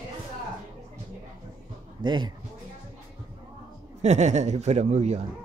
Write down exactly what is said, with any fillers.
There. You put a movie on.